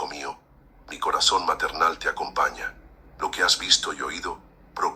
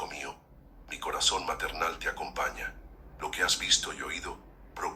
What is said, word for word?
mío, mi corazón maternal te acompaña. Lo que has visto y oído,